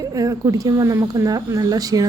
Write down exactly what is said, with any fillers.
കുടിക്കുമ്പോൾ നമുക്ക് നല്ല ക്ഷീണം